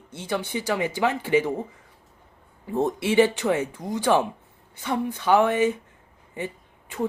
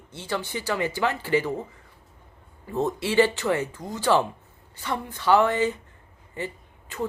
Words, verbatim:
이 점 실점했지만 그래도 요 일 회 초에 두 점, 삼, 사 회 초